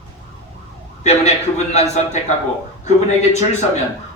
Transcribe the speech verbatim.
때문에 그분만 선택하고 그분에게 줄 서면